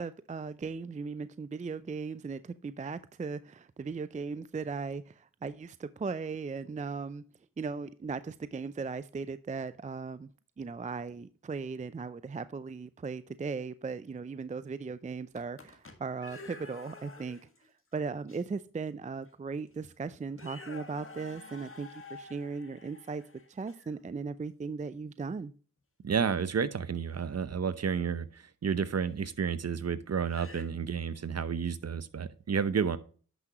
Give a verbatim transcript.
of uh, games. You mentioned video games, and it took me back to the video games that I I used to play, and um, you know, not just the games that I stated that um, you know I played and I would happily play today, but you know, even those video games are are uh, pivotal, I think. But um, it has been a great discussion talking about this, and I thank you for sharing your insights with chess and, and in everything that you've done. Yeah, it was great talking to you. I, I I loved hearing your your different experiences with growing up and in games and how we use those. But you have a good one.